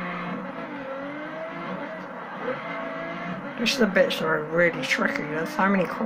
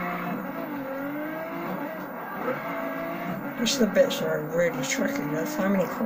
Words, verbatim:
Just the bits that are really tricky. There's so many